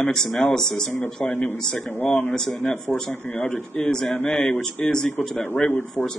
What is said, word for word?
dynamics analysis. I'm going to apply Newton's second law. I'm going to say the net force on the object is M A, which is equal to that rateward force of